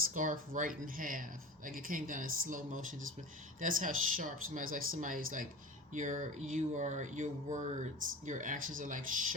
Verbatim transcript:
scarf right in half. Like it came down in slow motion. Just that's how sharp somebody's like somebody's like your you are your words, your actions are like sharp.